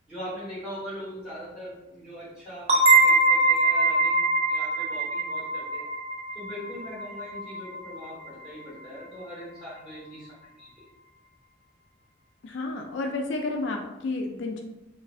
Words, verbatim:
जो आपने देखा होगा लोग ज़्यादातर जो अच्छा एक्सरसाइज़ करते हैं या रनिंग या फिर वॉकिंग बहुत करते हैं, तो बिल्कुल मैं कहूँगा इन चीज़ों का प्रभाव पड़ता ही पड़ता है, तो हर इंसान को ये चीज़ समझनी चाहिए। हाँ, और वैसे अगर हम आपकी दिनच